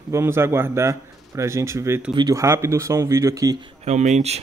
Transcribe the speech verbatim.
Vamos aguardar para a gente ver tudo. Vídeo rápido, só um vídeo aqui realmente